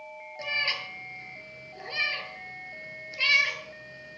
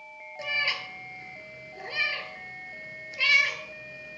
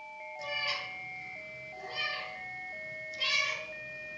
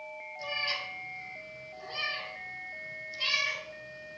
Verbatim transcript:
(no speech)